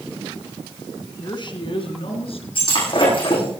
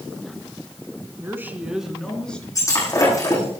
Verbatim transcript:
Here she is, nose.